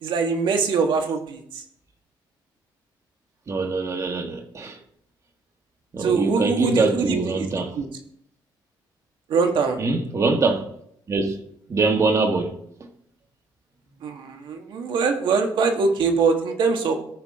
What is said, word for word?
It's like the Messi of Afrobeat. No, no, no, no, no, no. No, So you who, can who, who, give do you, that who do you to think is the Runtown. GOAT? Runtown. Hmm? Runtown. Yes. Then Burna Boy. Mm, well, well, quite okay, but in terms of